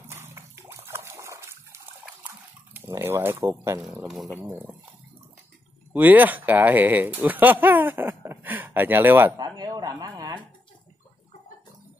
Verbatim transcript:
Này vãi kopen lemu-lemu. Wih, kahe. Hanya lewat.